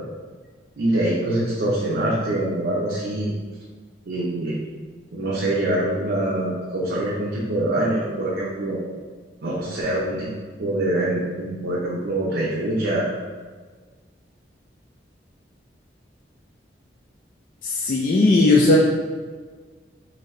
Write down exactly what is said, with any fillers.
y de ahí pues extorsionarte o algo así, eh, no sé, llegar a, a causarle algún tipo de daño, por ejemplo, no sé, algún tipo de daño, como por ejemplo de lluvia. Sí, o sea,